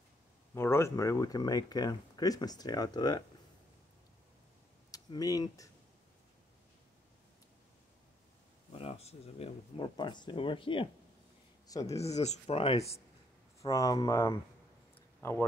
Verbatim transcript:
More rosemary, we can make a Christmas tree out of that. Mint. What else is available? More parsley over here. So this is a surprise from um, our